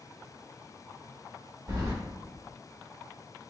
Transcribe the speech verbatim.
(no speech)